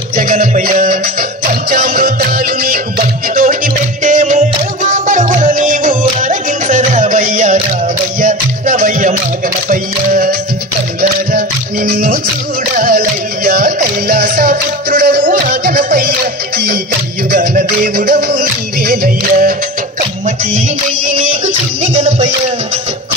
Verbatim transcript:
జగనపయ్య పంచామృతాలు నీకు భక్తితోటి పెట్టేము పరుగా పరుగున నీవు ఆరగించరావయ్య రావయ్య రవయ్య మా గణపయ్య కనులారా నిన్ను చూడాలయ్యా కైలాస పుత్రుడవు మా గణపయ్య ఈ కలియుగాన దేవుడవు నీవేనయ్యా కమ్మటి నెయ్యి నీకు చిన్ని గణపయ్య